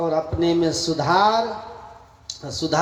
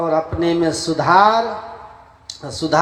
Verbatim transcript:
और अपने में सुधार सुधार